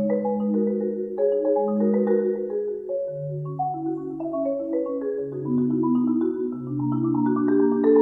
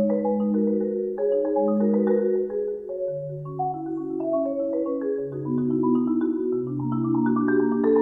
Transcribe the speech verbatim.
(no speech)